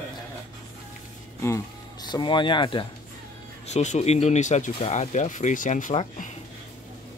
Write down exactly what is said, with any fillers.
Hmm, semuanya ada. Susu Indonesia juga ada, Frisian Flag.